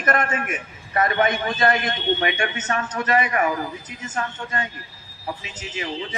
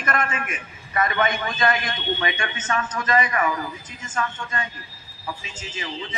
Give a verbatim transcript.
करा देंगे, कार्रवाई हो जाएगी तो वो मैटर भी शांत हो जाएगा और वो भी चीजें शांत हो जाएगी, अपनी चीजें हो जाएगी।